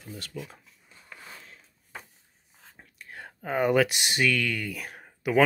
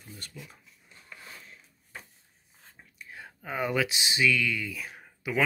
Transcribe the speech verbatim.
from this book. Uh, let's see. The one